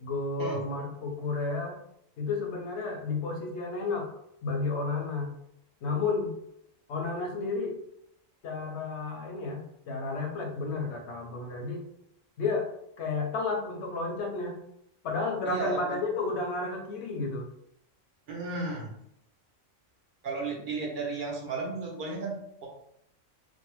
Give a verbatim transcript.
Gol Marco Correa itu sebenarnya di posisi yang enak bagi Onana. Namun Onana sendiri cara ini ya, cara refleks benar kata Abang tadi, dia kayak telat untuk loncatnya. Padahal gerakan yeah. badannya tuh udah ngarah ke kiri gitu. Hmm. Kalau dilihat dari yang semalam juga golnya kan